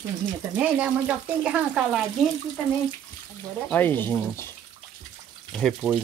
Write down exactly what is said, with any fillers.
Cozinha também, né? A mandioca tem que arrancar lá dentro e também... Agora é aí, gente. O repolho.